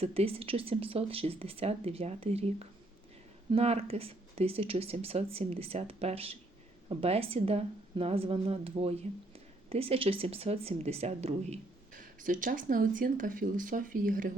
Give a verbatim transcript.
це тисяча сімсот шістдесят дев'ятий рік. Наркис – тисяча сімсот сімдесят перший. Бесіда названа двоє – тисяча сімсот сімдесят другий. Сучасна оцінка філософії Григорія